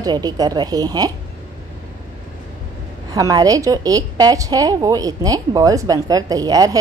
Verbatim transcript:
Ready कर रहे हैं। हमारे जो एक पैच है वो इतने बॉल्स बनकर तैयार है।